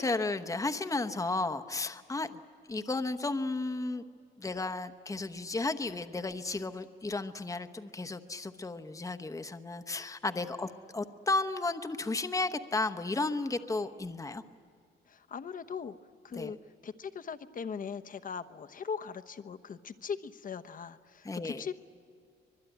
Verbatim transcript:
를 인제 하시면서 '아 이거는 좀 내가 계속 유지하기 위해 내가 이 직업을 이런 분야를 좀 계속 지속적으로 유지하기 위해서는 아 내가 어 어떤 건 좀 조심해야겠다.' 뭐 이런 게 또 있나요? 아무래도 네. 그 대체 교사기 때문에 제가 뭐 새로 가르치고 그 규칙이 있어요 다. 그 규칙 네.